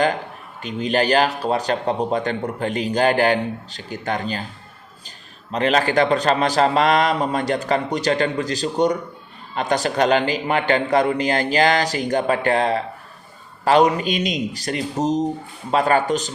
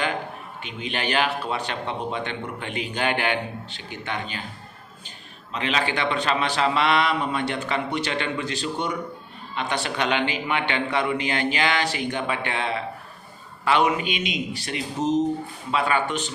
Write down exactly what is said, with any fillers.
di wilayah Kewarcap Kabupaten Purbalingga dan sekitarnya. Marilah kita bersama-sama memanjatkan puja dan puji syukur atas segala nikmat dan karunia-Nya, sehingga pada tahun ini seribu empat ratus